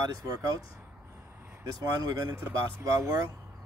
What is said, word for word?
Hardest workouts. This one we're going into the basketball world.